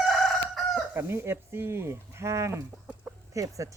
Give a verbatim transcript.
ก็มี เอฟ ซี ทางเทพสถิต